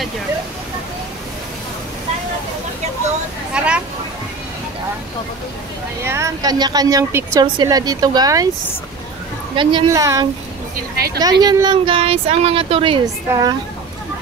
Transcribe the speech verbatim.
Harap. Ayan, kanya-kanyang picture sila dito, guys. Ganyan lang. Ganyan lang, guys, ang mga turista.